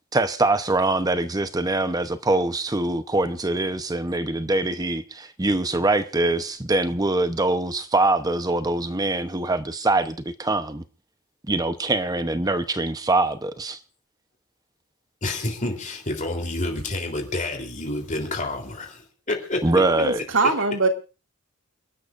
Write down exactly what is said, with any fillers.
testosterone that exists in them as opposed to, according to this and maybe the data he used to write this, than would those fathers or those men who have decided to become, you know, caring and nurturing fathers. If only you had became a daddy, you would have been calmer. He's Right. calmer, but